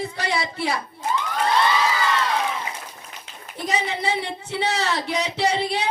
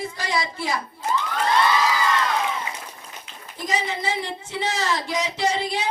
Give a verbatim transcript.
इसको याद किया ಈಗ ನನ್ನ ನೆಚ್ಚಿನ ಗೆಳತಿಯರಿಗೆ